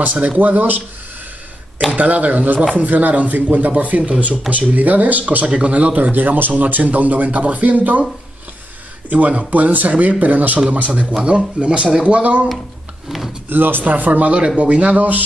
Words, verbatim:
más adecuados. El taladro nos va a funcionar a un cincuenta por ciento de sus posibilidades, cosa que con el otro llegamos a un ochenta o un noventa por ciento. Y bueno, pueden servir, pero no son lo más adecuado. Lo más adecuado, los transformadores bobinados